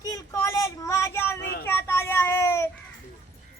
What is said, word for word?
College माझ्या विषयात आले आहे.